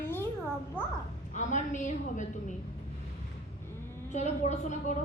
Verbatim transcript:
আমি হব আমার মেয়ে হবে তুমি চলো পড়াশোনা করো